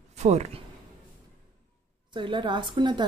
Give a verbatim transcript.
Four. So ఇలా రాసుకున్న